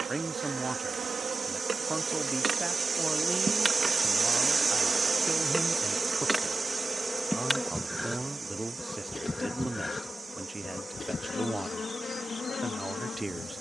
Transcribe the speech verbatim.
bring some water. Let Hansel be fat or lean, tomorrow I'll kill him and cook him. How our poor little sister did lament when she had to fetch the water, and how her tears